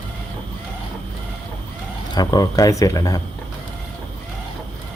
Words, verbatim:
ครับก็ใกล้เสร็จแล้วนะครับ